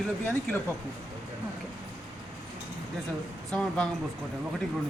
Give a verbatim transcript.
kilo బియ్యాన్ని kilo పప్పు సమాన భాగం పోసుకోవటం ఒకటికి రెండు